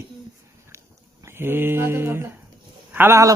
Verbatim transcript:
हे हाला हाला